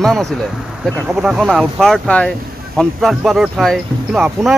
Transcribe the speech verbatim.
নাছিলে যে কাকপথাৰখন আলফাৰ ঠাই, সন্ত্ৰাসবাদৰ ঠাই, কিন্তু আপোনাৰ